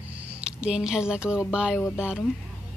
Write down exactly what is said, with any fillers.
Then it has like a little bio about him.